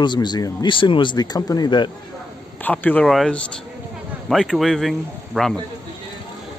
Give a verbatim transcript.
Museum. Nissin was the company that popularized microwaving ramen.